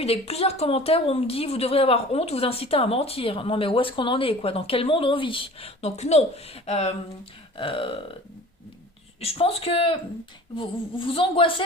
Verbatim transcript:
J'ai eu plusieurs commentaires où on me dit vous devriez avoir honte, vous incitez à mentir. Non mais où est-ce qu'on en est quoi? Dans quel monde on vit? Donc non. Euh, euh, je pense que vous vous angoissez